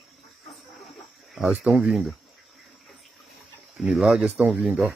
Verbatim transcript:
Ah, estão vindo. Que milagre, estão vindo, ó.